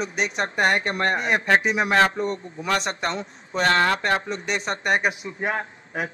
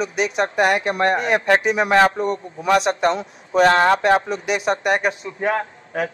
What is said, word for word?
लोग देख सकते हैं कि मैं फैक्ट्री में मैं आप लोगों को घुमा सकता हूँ। तो यहाँ पे आप लोग देख सकते हैं कि सुफिया